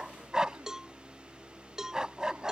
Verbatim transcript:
(no speech)